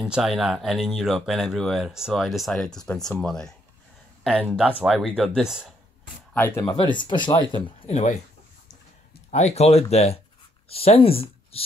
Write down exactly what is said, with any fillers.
in China and in Europe and everywhere, so I decided to spend some money. And that's why we got this item, a very special item in a way. I call it the Sens